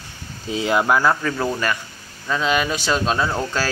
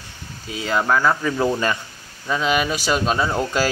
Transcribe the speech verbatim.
thì ba nắp rim luôn nè, nó nước sơn còn nó ok